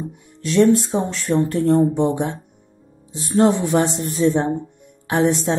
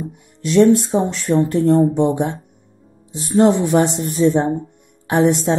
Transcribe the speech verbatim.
ziemską świątynią Boga. Znowu was wzywam, ale starajcie